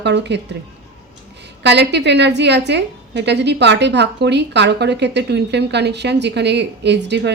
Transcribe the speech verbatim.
কারো ক্ষেত্রে collective energy আছে। এটা যদি পার্টে ভাগ করি, কারো কারো ক্ষেত্রে টুইন ফ্লেম কানেকশন, যেখানে এজ ডিফারেন্স